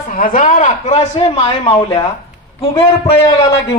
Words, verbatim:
हजार अकराशे माय मावल्या कुबेर प्रयागाला घेऊन